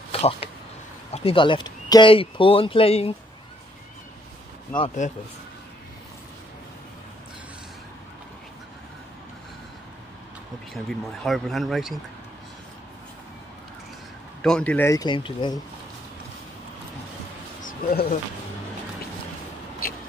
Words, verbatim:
Cock. I think I left gay porn playing. Not on purpose. Hope you can read my horrible handwriting. Don't delay, claim today. So